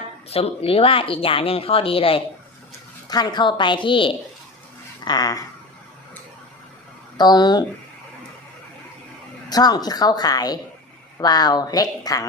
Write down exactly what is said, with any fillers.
หรือว่าอีกอย่างหนึ่งข้อดีเลยท่านเข้าไปที่อ่าตรงช่องที่เขาขายวาล์วเล็กถัง